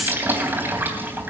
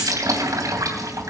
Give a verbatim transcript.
(no speech)